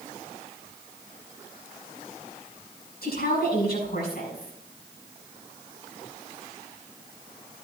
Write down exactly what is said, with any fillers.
To tell the age of horses.